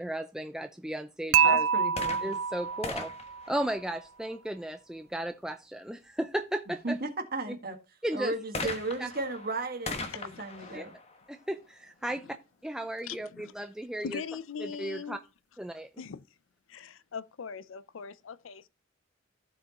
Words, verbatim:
her husband got to be on stage. That's was, pretty cool. It is so cool. Oh my gosh, thank goodness we've got a question. you yeah. you we're just, just we're just going to ride it until it's time to go. Hi, Kathy. How are you? We'd love to hear your Good question evening. Or your comment tonight. Of course, of course. Okay.